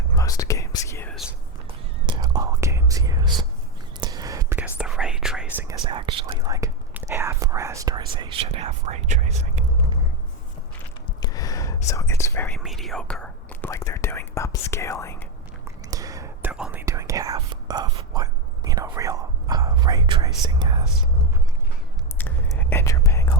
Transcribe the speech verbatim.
most games use, all games use, because the ray tracing is actually like half rasterization, half ray tracing. So it's very mediocre. Like they're doing upscaling. They're only doing half of what, you know, real uh, ray tracing is. And you're paying a